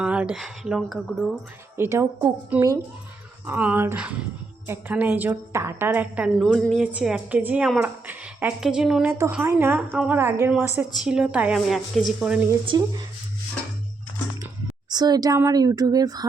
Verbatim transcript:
আর লঙ্কা গুঁড়ো, এটাও কুকমি। আর এখানে এই যে টাটার একটা নুন নিয়েছি এক কেজি। আমার এক কেজি নুনে তো হয় না, আমার আগের মাসের ছিল তাই আমি এক কেজি করে নিয়েছি। সো এটা আমার ইউটিউবের